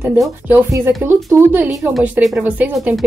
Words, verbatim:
entendeu? Que eu fiz aquilo tudo ali que eu mostrei pra vocês, eu temperei